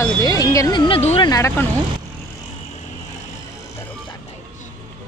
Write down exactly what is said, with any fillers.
ஆகுது. இங்கேருந்து இன்னும் தூரம் நடக்கணும்.